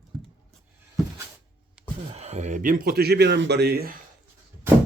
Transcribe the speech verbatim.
Bien protégé, bien emballé.